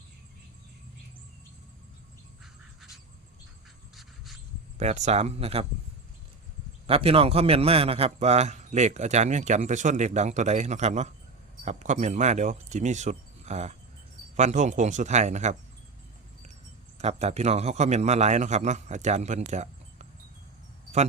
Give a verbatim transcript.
แปดสามนะครับครับพี่น้องคอมเมนต์มานะครับว่าเลขอาจารย์เวียงจันทร์ไปชนเลขดังตัวใดนะครับเนาะครับคอมเมนต์มาเดี๋ยวจิมีสุดอ่าฟันธงโค้งสุดท้ายนะครับครับแต่พี่น้องเขาคอมเมนต์มาไลน์นะครับเนาะอาจารย์เพิ่นจะ